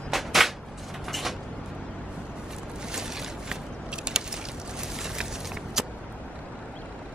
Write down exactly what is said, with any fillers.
(no speech)